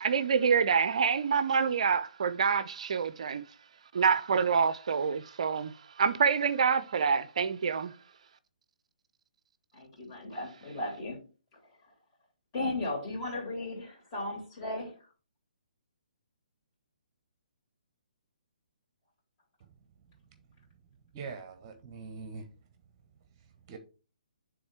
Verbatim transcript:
I need to hear that. Hang my money up for God's children, not for the lost souls. So I'm praising God for that. Thank you. Thank you, Linda. We love you. Daniel, do you want to read Psalms today? Yeah, let me get